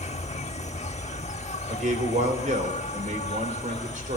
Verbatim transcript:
I gave a wild yell and made one frantic strike.